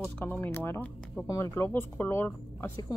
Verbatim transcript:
buscando mi nuera, pero como el globo es color así como